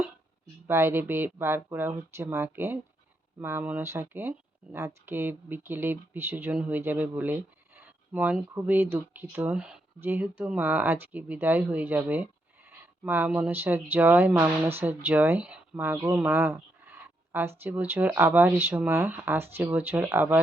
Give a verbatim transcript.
বাইরে বার করা হচ্ছে মাকে, মা মনসাকে। আজকে বিকেলে বিসর্জন হয়ে যাবে বলে মন খুবই দুঃখিত, যেহেতু মা আজকে বিদায় হয়ে যাবে। মা মনসার জয়, মা মনসার জয়। মা গো মা, আসছে বছর আবার এসো মা, আসছে বছর আবার